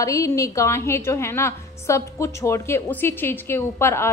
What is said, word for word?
सारी निगाहें जो है ना सब कुछ छोड़ के उसी चीज के ऊपर आ